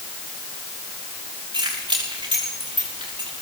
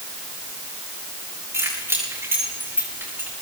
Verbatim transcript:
(no speech)